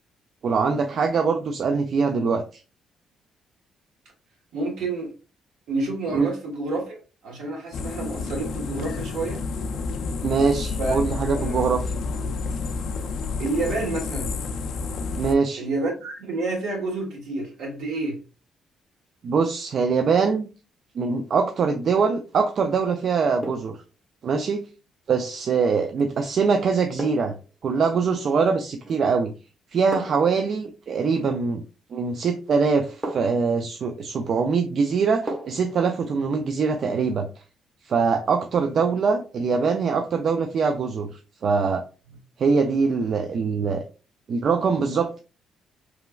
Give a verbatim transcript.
ولو عندك حاجة برضو اسألني فيها دلوقتي. ممكن نشوف معلومات في الجغرافيا، عشان انا حاسس ان احنا مقصرين في الجغرافيا شويه. ماشي، ف... قول لي حاجة في الجغرافيا. اليابان مثلا. ماشي. اليابان ان هي فيها جزر كتير، قد ايه؟ بص، هي اليابان من أكتر الدول، أكتر دولة فيها جزر. ماشي. بس آه، متقسمة كذا جزيرة، كلها جزر صغيرة بس كتير قوي. فيها حوالي تقريبا من من ستة آلاف وسبعمائة جزيرة ل ستة آلاف وثمانمائة جزيرة تقريبا. فأكتر دولة اليابان هي أكتر دولة فيها جزر، فهي دي ال ال الرقم بالظبط.